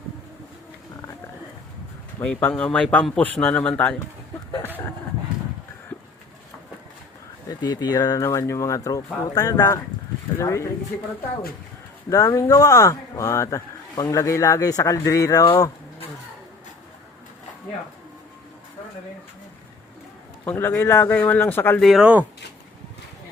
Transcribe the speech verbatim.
May pang may pampus na naman tayo. Titira na naman yung mga tropa. Puta na da. Daming gawa ah. Wata, panglagay-lagay sa kaldrira oh. Panglagay-lagay man lang sa kaldero.